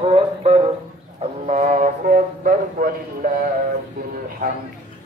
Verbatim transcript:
أكبر الله أكبر ولله الحمد.